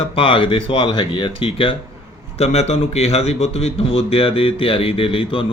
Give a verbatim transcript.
ਭਾਗ ਦੇ ਸਵਾਲ ਹੈਗੇ ਆ, ਠੀਕ ਹੈ। ਤਾਂ ਮੈਂ ਤੁਹਾਨੂੰ ਕਿਹਾ ਸੀ ਪੁੱਤ ਵੀ ਨਵੋਦਿਆ ਦੀ ਤਿਆਰੀ ਦੇ ਲਈ ਤੁਹਾਨੂੰ